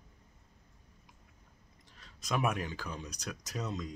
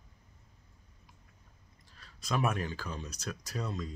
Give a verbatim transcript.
Somebody in the comments, t tell me